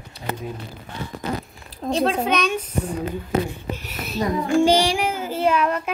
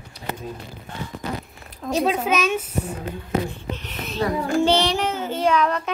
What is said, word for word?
ఇప్పుడు ఫ్రెండ్స్ నేను ఈ అవకాశం